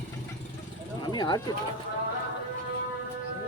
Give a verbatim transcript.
আমি আছি।